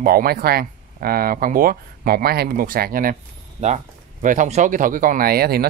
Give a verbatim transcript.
bộ máy khoan à, khoan búa, một máy hai pin một sạc nha anh em. Đó. Về thông số kỹ thuật cái con này á, thì nó